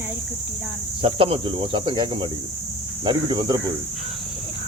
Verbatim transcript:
நரிக்குட்டி தான். சத்தமாக சொல்லுவோம், சத்தம் கேட்க மாட்டேங்குது. நரிக்குட்டி வந்துட போகுது.